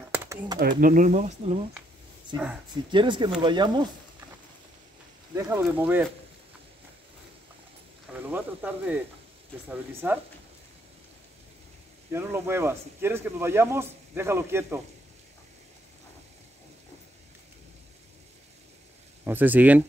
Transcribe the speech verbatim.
A ver, no, no le muevas, no le muevas. Si, si quieres que nos vayamos, déjalo de mover. A ver, lo voy a tratar de, de estabilizar. Ya no lo muevas. Si quieres que nos vayamos, déjalo quieto. ¿No se siguen?